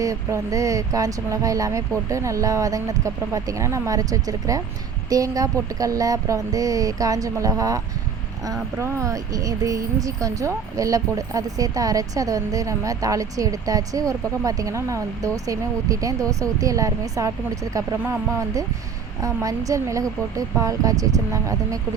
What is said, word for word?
அப்புறம் வந்து காஞ்ச மிளகாய் எல்லாமே போட்டு நல்லா வதங்கினதுக்கப்புறம் பார்த்திங்கன்னா நம்ம அரைச்சி வச்சுருக்கிற தேங்காய் பொட்டுக்கடலை அப்புறம் வந்து காஞ்ச மிளகா அப்புறம் இது இஞ்சி கொஞ்சம் வெள்ளைப்பூடு அது சேர்த்து அரைச்சி அதை வந்து நம்ம தாளித்து எடுத்தாச்சு. ஒரு பக்கம் பார்த்திங்கன்னா நான் வந்து தோசையுமே ஊற்றிட்டேன். தோசை ஊற்றி எல்லாருமே சாப்பிட்டு முடிச்சதுக்கப்புறமா அம்மா வந்து மஞ்சள் மிளகு போட்டு பால் காய்ச்சி வச்சுருந்தாங்க, அதுவுமே குடி